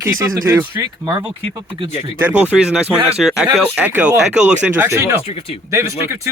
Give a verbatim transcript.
Keep season up the two. Good streak. Marvel, keep up the good streak. Yeah, Deadpool three is a nice one next year. Echo, Echo, Echo looks interesting. Actually, no. Streak of two. They have a streak of two.